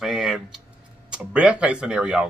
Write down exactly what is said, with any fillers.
And best case scenario,